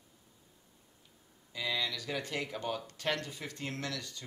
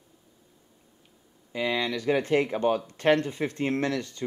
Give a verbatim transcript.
and it's gonna take about ten to fifteen minutes to